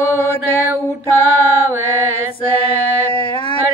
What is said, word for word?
उठावे से।